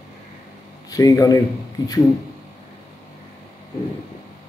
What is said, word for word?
সেই গানের কিছু